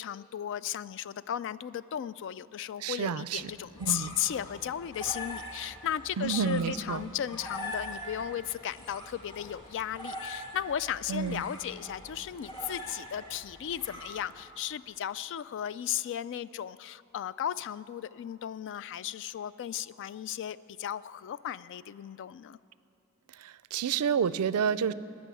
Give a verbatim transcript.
常多像你说的高难度的动作，有的时候会是啊，有一点是，这种急嗯。切和焦虑的心理。那这个是没错。非常正常的，你不用为此感到特别地有压力。那我想先了嗯。解一下，就是你自己的体力怎么样？是比较适合一些那种，呃，高强度的运动呢？还是说更喜欢一些比较和缓类的运动呢？其实我觉得就